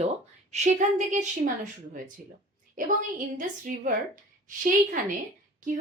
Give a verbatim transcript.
তো সেখান থেকে সীমানা শুরু হয়েছিল এবং এই ইন্ডাস রিভার সেইখানে